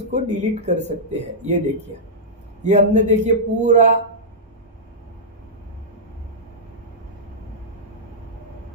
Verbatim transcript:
इसको डिलीट कर सकते हैं। ये देखिए, ये हमने देखिए पूरा